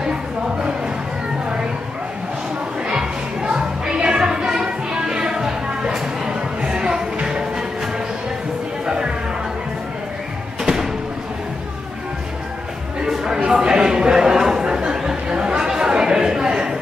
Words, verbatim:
Okay.